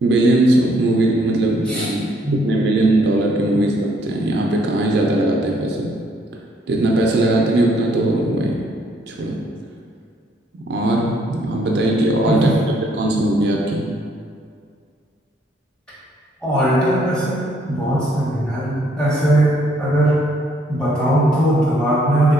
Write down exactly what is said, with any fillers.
Billions movie मतलब कितने million dollar की मूवीज बनते हैं, यहाँ पे कहाँ ही ज़्यादा लगाते हैं पैसे। तो इतना पैसा लगाते नहीं उतना तो भाई छोड़ो। और आप बताइए कि ऑल टाइम फेवरेट कौन सी मूवी है आपकी। ऑल टाइम वैसे बहुत सारे हैं यार। ऐसे अगर बताऊं तो दिमाग में अभी